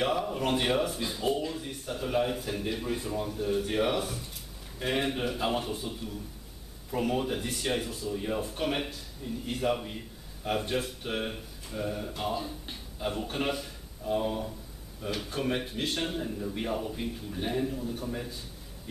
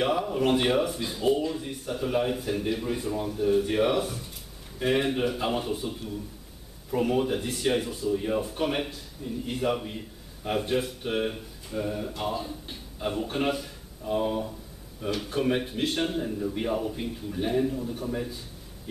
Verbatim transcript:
around the Earth with all these satellites and debris around uh, the Earth. And uh, I want also to promote that this year is also a year of comet. In E S A we have just uh, uh, our, have woken up our uh, comet mission, and we are hoping to land on the comet